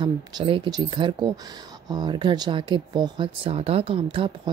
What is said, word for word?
हम चले गए जी घर को, और घर जाके बहुत ज़्यादा काम था, बहुत